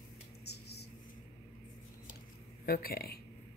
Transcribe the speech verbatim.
Okay.